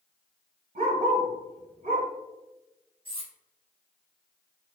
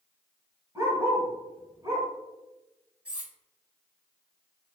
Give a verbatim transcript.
(no speech)